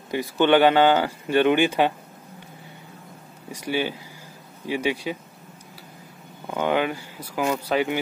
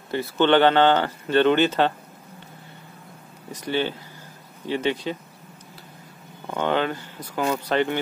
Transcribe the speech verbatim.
तो इसको लगाना ज़रूरी था, इसलिए ये देखिए। और इसको हम अब साइड में